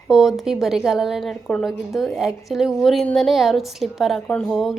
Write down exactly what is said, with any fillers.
ಹೋದ್ವಿ ಬರಿಗಾಲಲ್ಲೇ ನಡ್ಕೊಂಡು ಹೋಗಿದ್ದು ಆ್ಯಕ್ಚುಲಿ ಊರಿಂದನೇ ಯಾರೂ ಸ್ಲಿಪ್ಪರ್ ಹಾಕ್ಕೊಂಡು ಹೋಗಿ